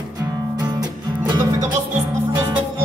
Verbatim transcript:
Motherfucker, was los, Buffalo's, Buffalo.